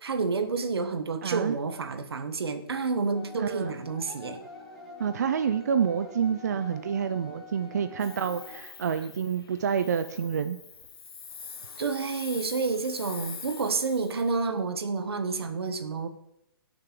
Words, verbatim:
它里面不是有很多救啊？魔法的房间啊，我们都可以拿嗯。东西耶。啊，它还有一个魔镜是啊，很厉害的魔镜，可以看到呃已经不在的亲人。对，所以这种如果是你看到那魔镜的话，你想问什么